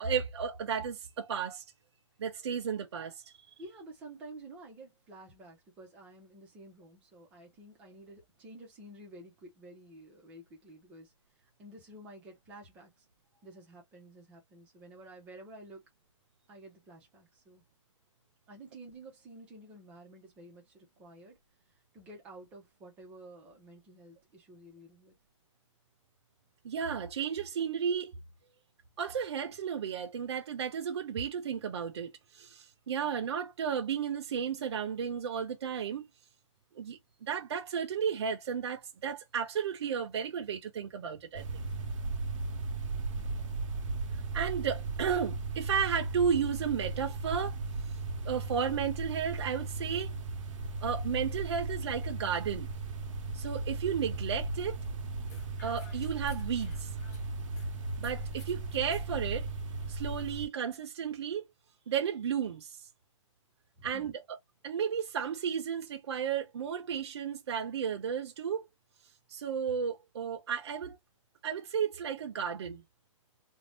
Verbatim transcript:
if, uh, that is a past that stays in the past. Yeah, but sometimes, you know, I get flashbacks because I am in the same room. So I think I need a change of scenery very quick, very, uh, very quickly because in this room I get flashbacks. This has happened, this has happened. So whenever I, wherever I look, I get the flashbacks. So I think changing of scenery, changing of environment is very much required to get out of whatever mental health issues you're dealing with. Yeah, change of scenery also helps in a way. I think that that is a good way to think about it. Yeah, not uh, being in the same surroundings all the time, y- that that certainly helps, and that's that's absolutely a very good way to think about it, I think. And if I had to use a metaphor uh, for mental health, I would say uh, mental health is like a garden. So if you neglect it, uh, you will have weeds. But if you care for it slowly, consistently, then it blooms. And uh, and maybe some seasons require more patience than the others do. So uh, I, I would I would say it's like a garden.